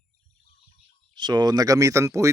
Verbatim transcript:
So nagamitan po